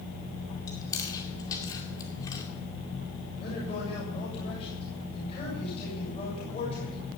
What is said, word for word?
Then they're going out in all directions. And Kirby is taking the road towards it.